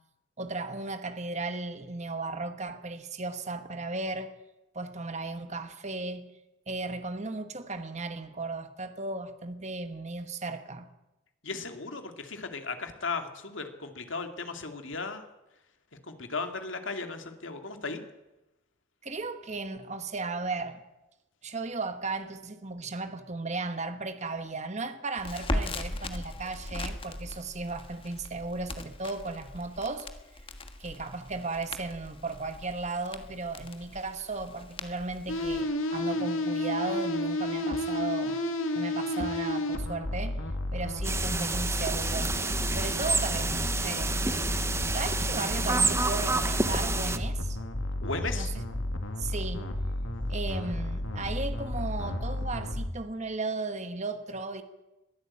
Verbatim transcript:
otra, una catedral neobarroca preciosa para ver, puedes tomar ahí un café. Eh, recomiendo mucho caminar en Córdoba, está todo bastante medio cerca. Y es seguro porque fíjate, acá está súper complicado el tema seguridad. Es complicado andar en la calle acá en Santiago. ¿Cómo está ahí? Creo que, o sea, a ver, yo vivo acá, entonces como que ya me acostumbré a andar precavida. No es para andar con el teléfono en la calle, porque eso sí es bastante inseguro, sobre todo con las motos, que capaz te aparecen por cualquier lado, pero en mi caso particularmente que ando con cuidado, nunca me ha pasado, no me ha pasado nada por suerte, pero sí es un poco inseguro. Sobre todo para las mujeres. ¿Sabes qué barrio también te puedo recomendar? Güemes. No ¿Güemes? sé. Sí. Em, ahí hay como dos barcitos uno al lado del otro.